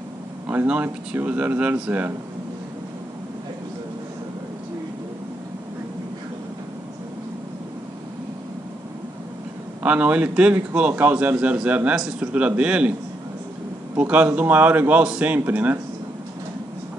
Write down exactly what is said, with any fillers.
mas não repetiu o zero zero zero. Ah não, ele teve que colocar o zero zero zero nessa estrutura dele por causa do maior ou igual sempre, né?